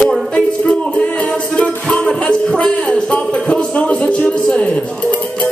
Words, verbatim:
Or eight scroll hands that a comet has crashed off the coast known as the Chili Sands.